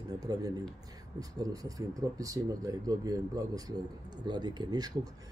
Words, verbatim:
napravljeni u skladu sa svim propisima, da je dobijen blagoslov vladike Niškog.